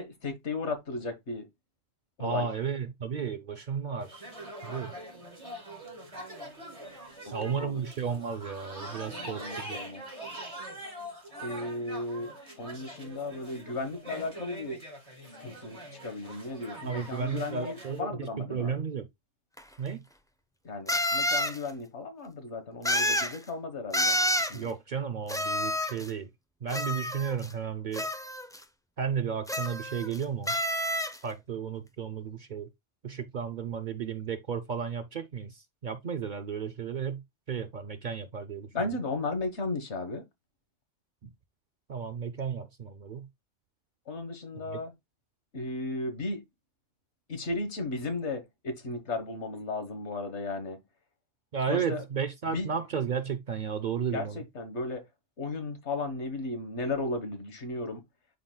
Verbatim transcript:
sekteye uğrattıracak bir olay. Aa evet tabii başım var. Evet. Ya umarım bir şey olmaz ya. Biraz korkutucu. Ee, onun dışında böyle güvenlikle alakalı bir sıkıntı çıkabilir. Ne diyorsun? Ama güvenlikle alakalı hiçbir problemimiz yok. Ne? Yani mekanın güvenliği falan vardır zaten. Onları da bize kalmaz herhalde. Yok canım o bizlik bir şey değil. Ben bir düşünüyorum hemen bir. Sen de bir aklına bir şey geliyor mu? Farklı unuttuğumuz bu şey. Işıklandırma ne bileyim dekor falan yapacak mıyız? Yapmayız herhalde öyle şeyleri hep şey yapar mekan yapar diye düşünüyorum. Bence de onlar mekan işi abi. Tamam mekan yapsın onları. Onun dışında e, bir içeri için bizim de etkinlikler bulmamız lazım bu arada yani. Ya sonuçta evet beş saat bir, ne yapacağız gerçekten ya doğru dedim onu. Gerçekten böyle oyun falan ne bileyim neler olabilir düşünüyorum.